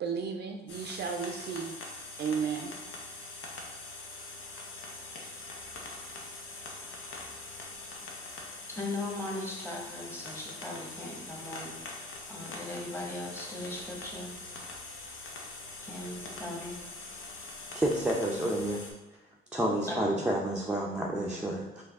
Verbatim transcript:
Believing ye shall receive. Amen. I know Monty's traveling, so she probably can't come on. Um, did anybody else do the scripture? And Tony? Kip said hers earlier. Tony's probably traveling as well. I'm not really sure.